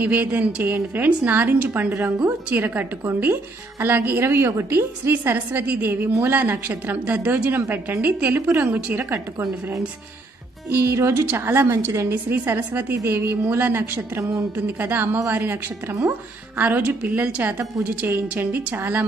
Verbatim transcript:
నివేదన చేయండి ఫ్రెండ్స్. నారింజ పండు రంగు చీర కట్టుకోండి. అలాగే ఇరవై ఒకటి శ్రీ సరస్వతీ దేవి మూలా నక్షత్రం దద్దోజనం పెట్టండి. తెలుపు రంగు చీర కట్టుకోండి ఫ్రెండ్స్. ఈ రోజు చాలా మంచిదండి. శ్రీ సరస్వతీ దేవి మూల నక్షత్రము ఉంటుంది కదా, అమ్మవారి నక్షత్రము. ఆ రోజు పిల్లల చేత పూజ చేయించండి. చాలా